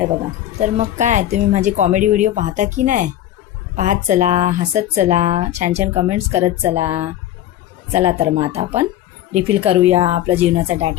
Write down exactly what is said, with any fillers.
बघा. तर मग काय, तुम्ही माझी कॉमेडी व्हिडिओ पाहता की नाही? पाहत चला, हसत चला, छान छान कमेंट्स करत चला. चला तर मग आता आपण रिफिल करूया आपला जीवनाचा डाटा.